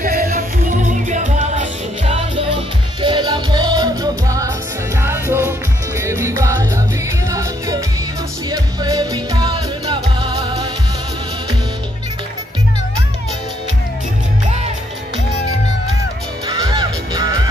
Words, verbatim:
Que la cumbia va soltando, que el amor nos va sanando, que viva la vida, que viva siempre mi carnaval.